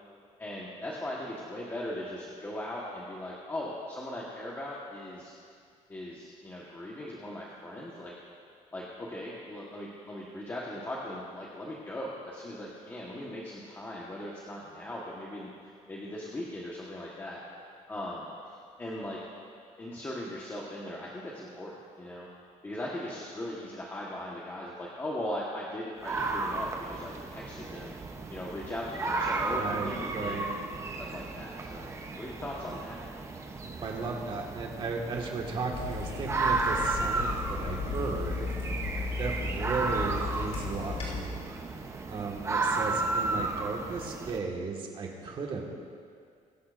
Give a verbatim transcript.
And that's why I think it's way better to just go out and be like, oh, someone I care about is is you know grieving, is one of my friends. Like like okay, let, let me let me reach out to them, talk to them. Like let me go as soon as I can. Let me make some time, whether it's not now, but maybe maybe this weekend or something like that. Um, and like inserting yourself in there, I think that's important. You know, because I think it's really easy to hide behind the guise of like, oh well, I, I did I did good enough because I texted them. You know, reach out to them and say, oh, I need to go stuff like that. So, what are your thoughts on that? I love that. And I, as we're talking, I was thinking of this song that I heard that really means a lot to me. Um, it says, in my darkest days, I couldn't